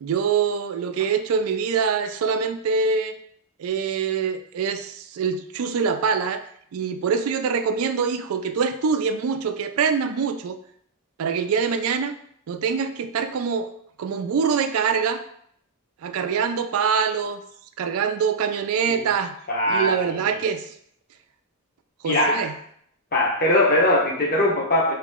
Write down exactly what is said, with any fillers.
Yo lo que he hecho en mi vida es solamente eh, es el chuzo y la pala, y por eso yo te recomiendo, hijo, que tú estudies mucho, que aprendas mucho, para que el día de mañana no tengas que estar como, como un burro de carga, acarreando palos, cargando camionetas, y la verdad que es, José, Ya, pa, perdón, perdón, te interrumpo, papi.